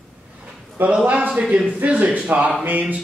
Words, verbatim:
But elastic in physics talk means